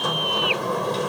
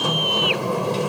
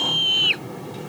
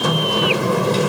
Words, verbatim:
(no speech)